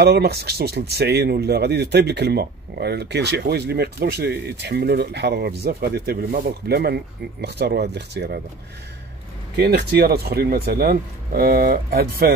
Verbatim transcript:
الحراره ما خصكش توصل تسعين ولا غادي يطيب لك الماء. كاين شي حوايج اللي ما يقدروش يتحملوا الحراره بزاف غادي يطيب الماء، دونك بلا ما نختاروا هذا الاختيار هذا. كاين اختيارات اخرين مثلا هاد فان